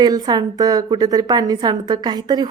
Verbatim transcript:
तेल सांडतं, कुठेतरी पाणी सांडतं, काहीतरी